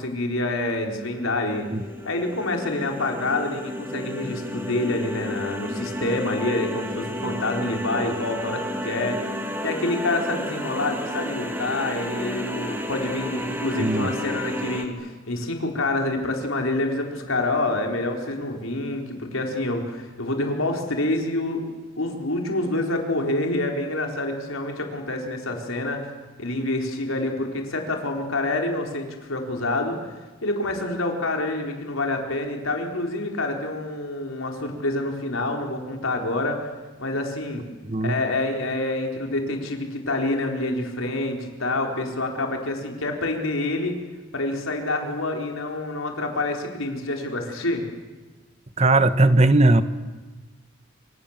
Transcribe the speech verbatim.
conseguiria é, desvendar ele. Aí ele começa ali, né, apagado, ninguém consegue registro dele ali, né, no sistema ali, é como se fosse um fantasma, ele vai e volta a hora que quer. É aquele cara, sabe, desenrolar, não sabe lutar, ele pode vir, inclusive, de uma cena, né, que vem, vem cinco caras ali pra cima dele, ele avisa pros caras, ó, oh, é melhor vocês não virem, porque assim, eu, eu vou derrubar os três e o, os últimos dois vai correr, e é bem engraçado que isso realmente acontece nessa cena. Ele investiga ali porque de certa forma o cara era inocente que foi acusado, ele começa a ajudar o cara, ele vê que não vale a pena e tal, inclusive, cara, tem um, uma surpresa no final, não vou contar agora, mas assim, uhum. é, é, é entre o detetive que tá ali na linha de frente e tal, o pessoal acaba que assim, quer prender ele para ele sair da rua e não, não atrapalhar esse crime. Você já chegou a assistir? Cara, também não.